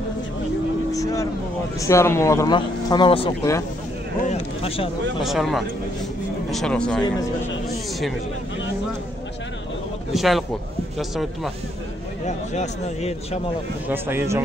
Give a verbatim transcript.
uch yarim bo'ladimi? Qanavasi qo'ya? Hashar. Hasharma. Hashar olsa. Semiz. Nechalik bo'ldi? Jasdan o'tdimi? Yo'q, jasdan yil shamol o'tdi. Jasdan yil